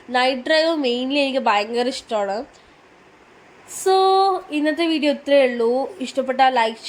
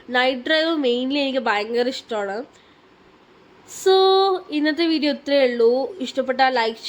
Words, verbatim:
Night drive mainly എനിക്ക് ഭയങ്കര ഇഷ്ടമാണ്. സോ ഇന്നത്തെ വീഡിയോ ഇത്രയേ ഉള്ളൂ. ഇഷ്ടപ്പെട്ടാൽ ലൈക്ക്